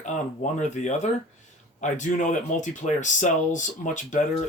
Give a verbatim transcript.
on one or the other. I do know that multiplayer sells much better